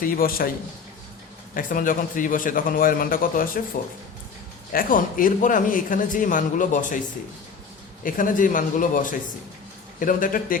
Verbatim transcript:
Three বসাই, x এর মান যখন থ্রি বসে তখন ওয়াই এর মানটা কত আসে ফোর। এখন এরপরে আমি এখানে যেই মানগুলো বসাইছি, এখানে যেই মানগুলো বসাইছি এটার মধ্যে একটা